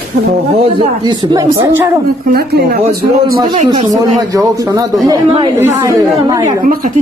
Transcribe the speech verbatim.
آغاز ایست بیاد. آغاز لول مشکل شمال ما جواب شنا دادم.